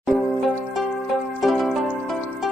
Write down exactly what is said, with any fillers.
(no speech)